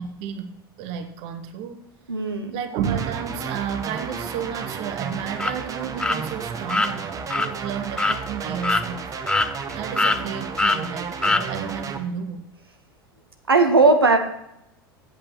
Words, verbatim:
been like gone through. Hmm. Like Vardhan's uh, kind of so much uh, admire that you became so strong. You've learned everything by yourself. That is a great uh, like uh, element in you. I hope I've